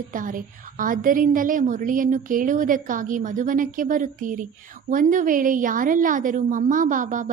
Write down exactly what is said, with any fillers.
ಆದ್ದರಿಂದಲೇ ಮುರಳಿಯನ್ನು ಕೇಳುವುದಕ್ಕಾಗಿ ಮಧುವನಕ್ಕೆ ಬರುತ್ತೀರಿ. ಒಂದು ವೇಳೆ ಯಾರಲ್ಲಾದರೂ ಮಮ್ಮ ಬಾಬಾ